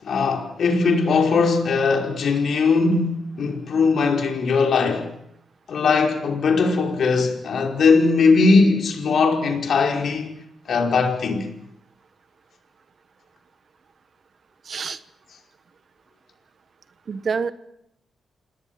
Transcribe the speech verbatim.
Uh, if it offers a genuine improvement in your life, like a better focus, uh, then maybe it's not entirely a bad thing. The